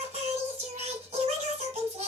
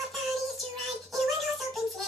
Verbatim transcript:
(no speech)